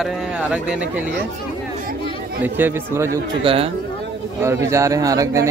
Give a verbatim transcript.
जा रहे हैं अर्घ देने के लिए। देखिए अभी सूरज उग चुका है और अभी जा रहे हैं अर्घ देने।